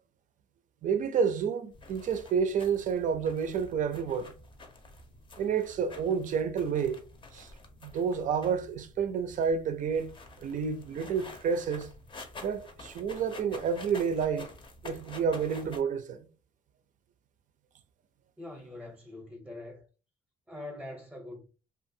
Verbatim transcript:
Maybe the zoo teaches patience and observation to everyone in its own gentle way. Those hours spent inside the gate leave little traces that shows up in everyday life if we are willing to notice them. Yeah, you're absolutely correct. Uh, that's a good.